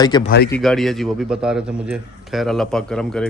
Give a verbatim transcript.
भाई के भाई की गाड़ी है जी, वो भी बता रहे थे मुझे। खैर अल्लाह पाक करम करे।